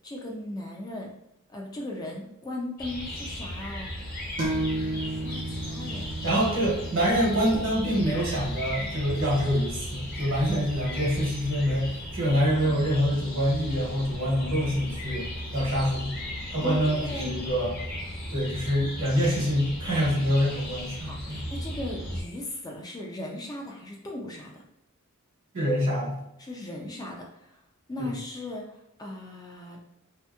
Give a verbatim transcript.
这个男人，呃，这个人关灯是想要然后这个男人关灯并没有想着这个让这个人死，就完全是两件事情认为这个男人没有任何的主观意愿或主观能动性去要杀死你。他关灯是一个，对，就是两件事情看上去没有任何关系。好，那这个鱼死了是人杀的还是动物杀的？是人杀的。是人杀的，那是啊、嗯呃，